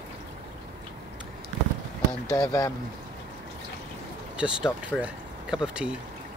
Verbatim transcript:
And I've um, just stopped for a cup of tea